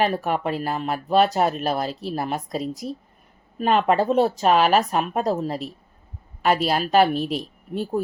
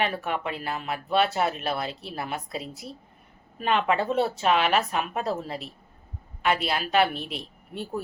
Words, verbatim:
కాపాడిన మధ్వాచార్యుల వారికి నమస్కరించి, నా పడవలో చాలా సంపద ఉన్నది, అది అంతా మీదే, మీకు